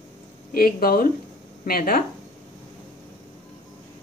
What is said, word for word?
एक बाउल मैदा,